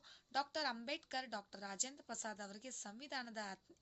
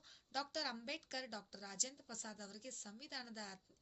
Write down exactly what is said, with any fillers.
doctor Ambedkar, doctor Rajendra Prasad ಅವರಿಗೆ ಸಂವಿಧಾನದ